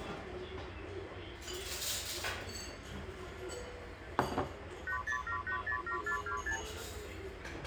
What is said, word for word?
(no speech)